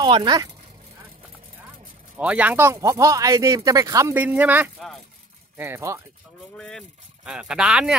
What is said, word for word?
อ่อนไหมอ๋อยางต้องเพราะเพราะไอ้นี่จะไปค้ำดินใช่ไหมใช่เพราะต้องลงเลนอ่ากระดานเนี่ย